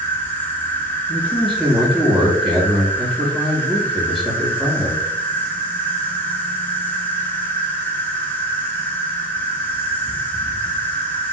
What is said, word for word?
Interesting went to work gathering petrified wood for the second fire.